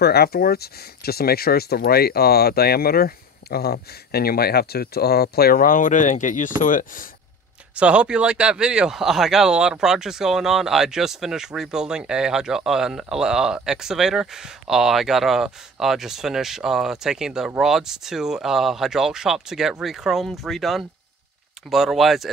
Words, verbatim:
caliper afterwards, just to make sure it's the right uh, diameter. Uh, and you might have to uh, play around with it and get used to it. So I hope you liked that video. Uh, I got a lot of projects going on. I just finished rebuilding a hydro an uh, excavator. Uh, I gotta uh, just finish uh, taking the rods to a hydraulic shop to get re-chromed, redone. But otherwise,